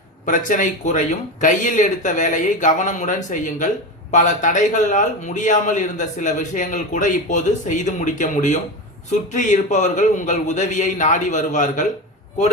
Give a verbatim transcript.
பிரச்சனை குறையும். கையில் எடுத்த வேலையை கவனமுடன் செய்யுங்கள். பல தடைகளால் முடியாமல் இருந்த சில விஷயங்கள் கூட இப்போது செய்து முடிக்க முடியும். சுற்றி இருப்பவர்கள் உங்கள் உதவியை நாடி வருவார்கள்.